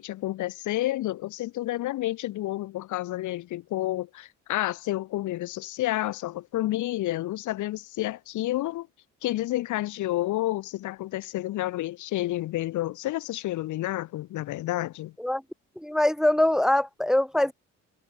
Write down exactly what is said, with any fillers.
acontecendo, ou se tudo é na mente do homem, por causa ali, ele ficou ah, sem o convívio social, só com a família, não sabemos se aquilo que desencadeou, se está acontecendo realmente ele vendo. Você já assistiu Iluminado, na verdade? Eu assisti, mas eu não. A, eu faz